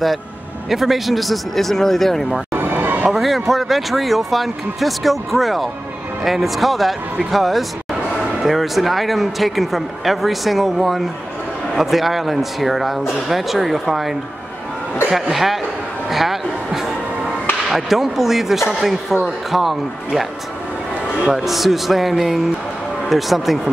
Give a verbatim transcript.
that information just isn't, isn't really there anymore. Over here in Port of Entry, you'll find Confisco Grill, and it's called that because there is an item taken from every single one of the islands here at Islands of Adventure. You'll find a cat and hat, hat. I don't believe there's something for Kong yet, but Seuss Landing, there's something from